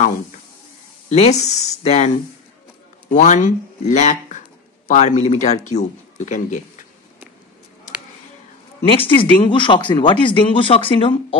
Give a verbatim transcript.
amount less than one lakh per millimeter cube you can get. Next is dengue shock syndrome. What is dengue shock syndrome?